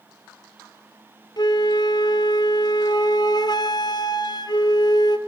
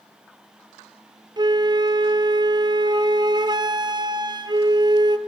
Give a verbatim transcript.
(no speech)